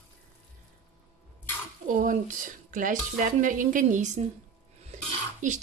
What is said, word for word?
Und gleich werden wir ihn genießen. Ich